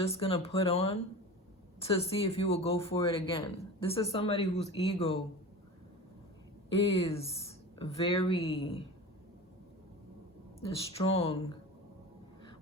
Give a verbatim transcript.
just gonna put on to see if you will go for it again. This is somebody whose ego is very strong,